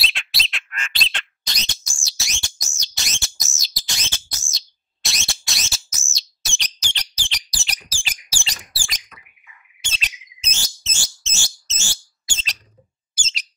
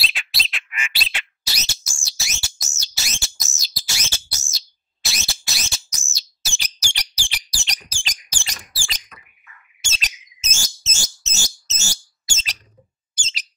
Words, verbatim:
(no speech)